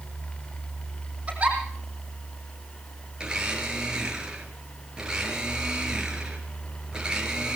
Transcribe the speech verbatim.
(no speech)